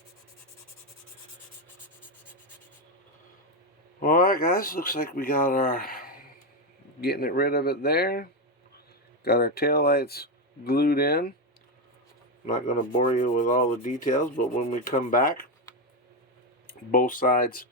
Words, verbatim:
Alright guys, looks like we got our, getting it rid of it there. Got our tail lights glued in. I'm not going to bore you with all the details, but when we come back, both sides